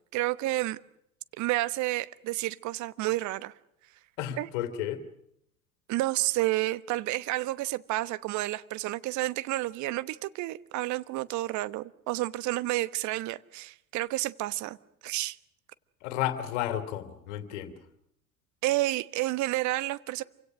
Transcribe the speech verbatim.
Creo que me hace decir cosas muy raras. Eh, ¿Por qué? No sé, tal vez algo que se pasa, como de las personas que saben tecnología. ¿No has visto que hablan como todo raro? O son personas medio extrañas. Creo que se pasa. Ra- raro cómo, no entiendo. Ey, en general las personas